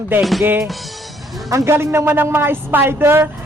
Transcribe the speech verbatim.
dengue. Ang galing naman ng mga spider.